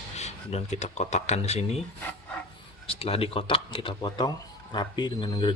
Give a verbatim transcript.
Kemudian kita kotakkan di sini. Setelah dikotak, kita potong rapi dengan